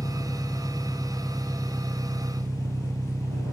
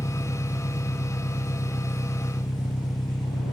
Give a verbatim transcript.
(no speech)